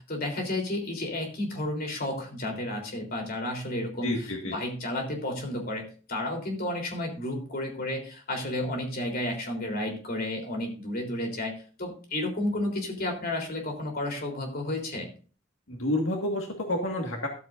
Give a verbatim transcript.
তো দেখা যায় যে এই যে একই ধরনের শখ যাদের আছে বা যারা আসলে এরকম জি, জি, জি। বাইক চালাতে পছন্দ করে, তারাও কিন্তু অনেক সময় গ্রুপ করে, করে আসলে অনেক জায়গায় একসঙ্গে রাইড করে, অনেক দূরে, দূরে যায়। তো এরকম কোনো কিছু কি আপনার আসলে কখনো করার সৌভাগ্য হয়েছে? দুর্ভাগ্যবশত কখনো ঢাকা